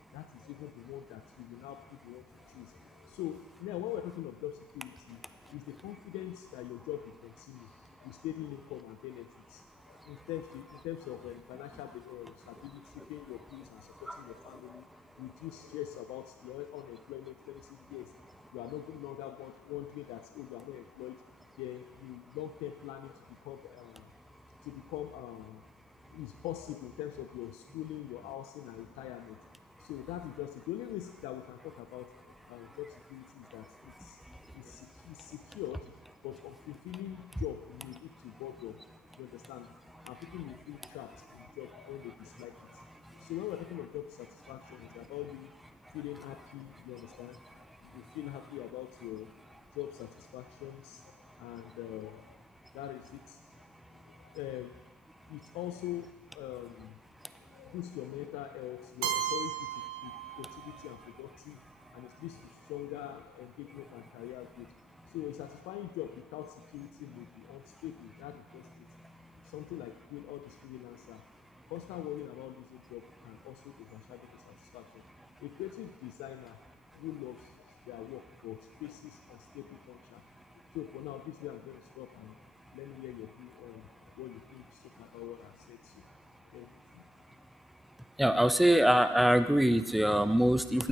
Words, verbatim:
That is even the one that we will now put the one fifties. So now when we're talking of job security, is the confidence that your job will continue, with steady income and benefits, in terms, in terms of uh, financial uh, stability, paying your bills and supporting your family, reduce stress about the unemployment policy. Yes, you are no longer wondering that oh, you are not employed. Then the long-term planning to become um, to become um, is possible in terms of your schooling, your housing, and retirement. So that is just it. The only risk that we can talk about um, job security is that it's, it's, it's secured, but of fulfilling job you need to work up. You understand? And people may feel trapped in job when they dislike it. So when we're talking about job satisfaction, it's about you feeling happy. You understand? You feel happy about your job satisfactions, and uh, that is it. Um, it also um, boosts your mental health, your authority to be creativity and productive, and it leads to stronger engagement and career growth. So a satisfying job without security may be unstable. That's the first thing. Something like doing all this freelancer. Constant worrying about losing job can also overshadow the satisfaction. A creative designer who loves their work but faces unstable function. So for now, this way I'm going to stop and let me hear your view on what you think so far about what I've said to you. Yeah, I'll say I, I agree with uh, most, if